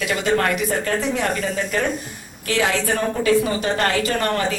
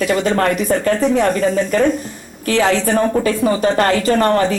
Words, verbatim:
त्याच्याबद्दल महायुती सरकारचे मी अभिनंदन करेन की आईचं नाव कुठेच नव्हतं, आता आईच्या नाव आधी